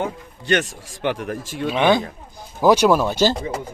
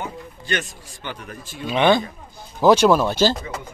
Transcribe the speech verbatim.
Jiz sifatida ichiga o'tgan. Ochaman, ocha.